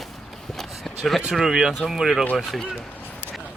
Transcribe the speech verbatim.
제로투를 위한 선물이라고 할 수 있죠.